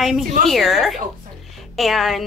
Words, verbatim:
I'm here, oh, sorry. and